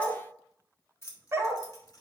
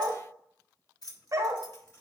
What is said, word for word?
(no speech)